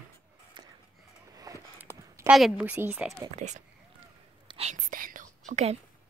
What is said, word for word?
Tagad būs īstais piektais. Handstandu. Ok.